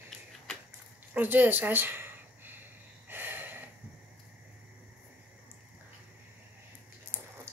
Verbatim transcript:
Let's do this, guys.